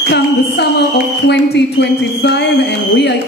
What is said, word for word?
come the summer of twenty twenty-five, and we are